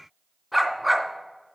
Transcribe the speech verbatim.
(no speech)